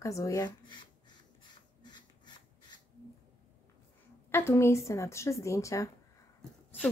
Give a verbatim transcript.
pokazuję. A tu miejsce na trzy zdjęcia.